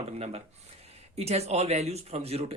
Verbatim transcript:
quantum number. It has all values from zero to